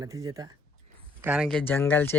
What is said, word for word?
નથી જતા કારણ કે જંગલ છે